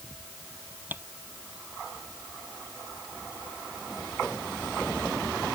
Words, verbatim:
(no speech)